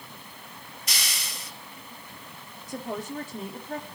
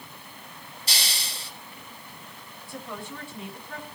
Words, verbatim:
Suppose you were to meet with Rough